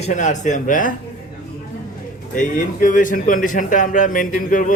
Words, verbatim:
আসছি আমরা এই ইনকিউবেশন কন্ডিশনটা আমরা মেনটেন করব।